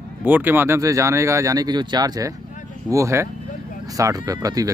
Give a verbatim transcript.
Boat के माध्यम से जाने का जाने की जो चार्ज है वो है साठ रुपये प्रति व्यक्ति।